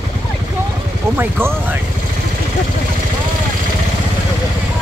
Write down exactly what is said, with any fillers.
Oh my god!